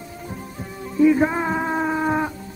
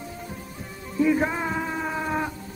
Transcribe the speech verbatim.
ಈಗ